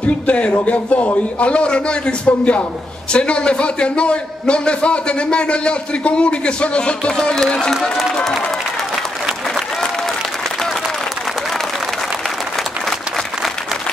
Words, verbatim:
più deroghe a voi, allora noi rispondiamo. Se non le fate a noi, non le fate nemmeno agli altri comuni che sono sotto soglia del cinquecento case.